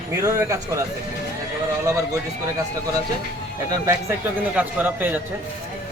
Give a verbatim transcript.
মিররের কাজ করা আছে, একেবারে অল ওভার গোল্ড করে কাজটা করা আছে। এটার ব্যাক সাইডটাও কিন্তু কাজ করা পেয়ে যাচ্ছেন।